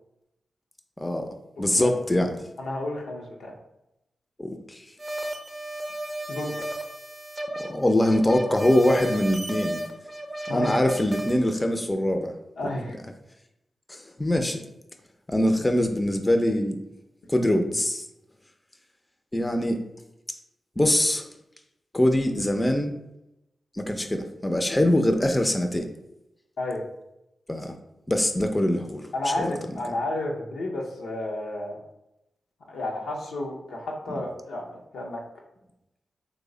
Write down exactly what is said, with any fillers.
اه بالظبط يعني. انا هقول الخامس بتاعي. قول. جوكر. والله متوقع هو واحد من الاثنين. انا عارف الاثنين الخامس والرابع ايوه. يعني. ماشي. انا الخامس بالنسبة لي كودي رودز. يعني بص، كودي زمان ما كانش كده، ما بقاش حلو غير اخر سنتين. ايوه فبس ده كل اللي هقوله، انا مش هقول عارف اكتر من انا كده. عارف دي بس آه، يعني حاسه حتى يعني كأنك